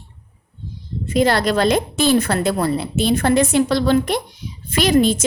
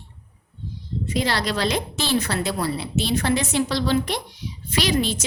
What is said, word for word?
फिर आगे वाले तीन फंदे बुन लें। तीन फंदे सिंपल बुन के फिर नीचे